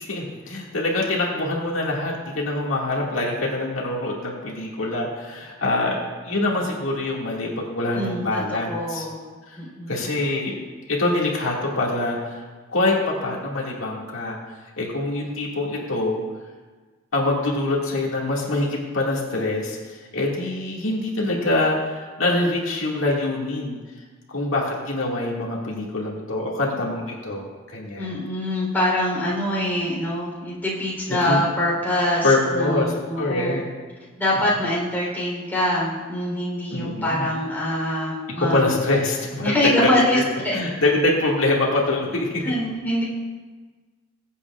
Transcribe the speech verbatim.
Talagang tinakbuhan mo na lahat, 'di ka na humaharap, lagi ka nalang nanonood ng pelikula. Ah, 'yun naman siguro yung mali 'pag wala ng Hmm, balance. totoo. Mm. Kasi ito nilikha 'to para kahit papaano malibang ka. Eh, kung yung tipong ito ang magdudulot sa'yo ng mas mahigit pa na stress, eh, di hindi talaga nare-reach yung layunin kung bakit ginawa yung mga pelikulang 'to o kantamang ito, ganyan. Mm, parang ano, eh, 'no, it defeats Naging the purpose, 'no, purpose, oo. correct. Dapat Mm. ma-entertain ka, hmm, hindi yung Mm. parang, ah, Ikaw pa mag na-stress, 'di ba? ikaw ma-stress. Dagdag problema pa tuloy. Hmm, hindi